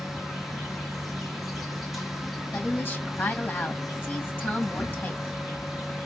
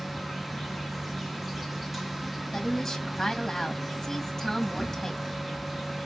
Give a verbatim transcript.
Suddenly she cried aloud, seized Tom more tightly.